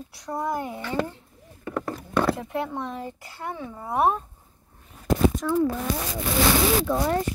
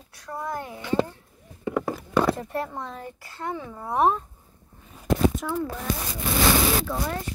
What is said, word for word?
trying to put my camera somewhere with you guys